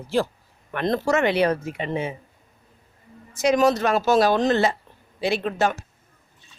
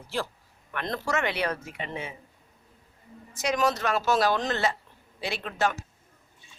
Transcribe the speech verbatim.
ஐயோ மண்ணு பூரா வெளியே வருது கண்ணு. சரி மோந்துட்டு வாங்க போங்க, ஒன்றும் இல்லை, வெரி குட் தான்.